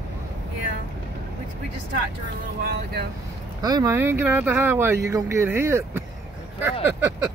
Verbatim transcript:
Yeah, we, we just talked to her a little while ago. Hey man, get out the highway, you're gonna get hit. That's right.